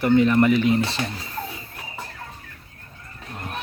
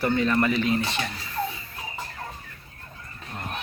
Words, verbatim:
nila malilinis yan.